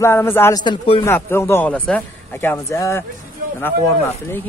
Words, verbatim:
Ularimiz alishtirib qo'ymabdi, xudo xolasa. Akamiz nima qilib yormabdi lekin